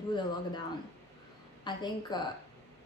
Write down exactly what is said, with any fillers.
do the lockdown. I think uh,